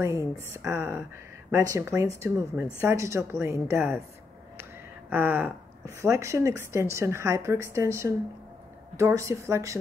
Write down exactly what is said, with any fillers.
planes, uh, matching planes to movement. Sagittal plane does uh, flexion, extension, hyperextension, dorsiflexion,